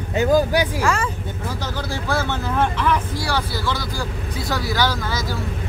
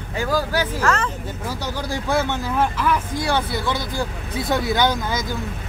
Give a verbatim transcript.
Ey, vos, Bessie, ¿ah? De pronto el gordo sí puede manejar. Ah, sí, o si el gordo sí hizo viral una vez de un...